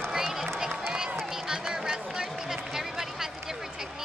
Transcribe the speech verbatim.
Great experience to meet other wrestlers because everybody has a different technique.